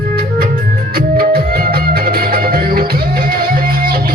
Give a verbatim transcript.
(no speech)